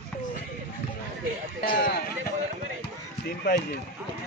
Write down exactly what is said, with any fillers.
तीन पाहिजे.